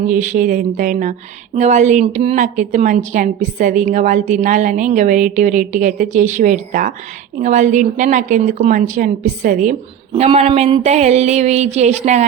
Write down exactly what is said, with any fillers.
చేసేది ఎంతైనా ఇంకా వాళ్ళు తింటేనే నాకైతే మంచిగా అనిపిస్తుంది. ఇంకా వాళ్ళు తినాలని ఇంకా వెరైటీ వెరైటీగా అయితే చేసి పెడతా. ఇంకా వాళ్ళు తింటే నాకు ఎందుకు మంచిగా అనిపిస్తుంది. ఇంకా మనం ఎంత హెల్దీవి చేసినా